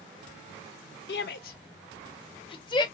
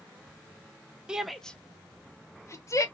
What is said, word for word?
Damn it! I did